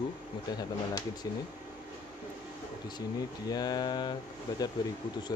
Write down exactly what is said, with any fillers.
Kemudian satu teman lagi di sini. Di sini dia baca dua ribu tujuh ratus